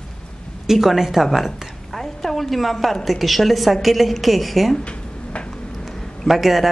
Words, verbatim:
y con esta parte. A esta última parte que yo le saqué el esqueje va a quedar